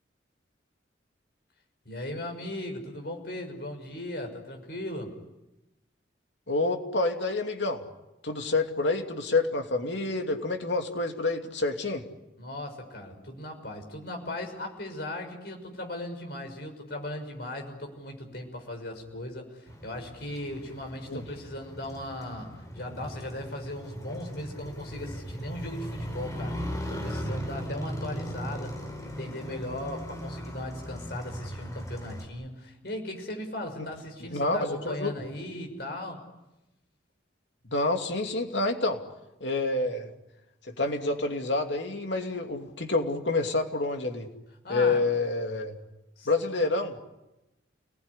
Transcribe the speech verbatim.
E aí, meu amigo, tudo bom, Pedro? Bom dia, tá tranquilo? Opa, e daí, amigão? Tudo certo por aí? Tudo certo com a família? Como é que vão as coisas por aí? Tudo certinho? Nossa, cara, tudo na paz, tudo na paz, apesar de que eu tô trabalhando demais, viu? Tô trabalhando demais, não tô com muito tempo pra fazer as coisas. Eu acho que ultimamente tô precisando dar uma. Já tá, você já deve fazer uns bons meses que eu não consigo assistir nenhum jogo de futebol, cara. Tô precisando dar até uma atualizada, entender melhor, pra conseguir dar uma descansada, assistir um campeonatinho. E aí, o que que você me fala? Você tá assistindo, você Não, tá mas eu te acompanhando ajudo. aí e tal? Não, sim, sim. Ah, então. é, Você tá meio desatualizado aí, mas e o que que eu vou começar por onde ali? Ah, É, Brasileirão.